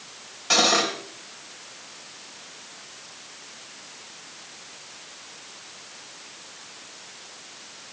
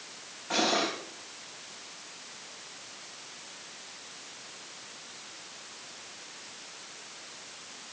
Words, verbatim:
(no speech)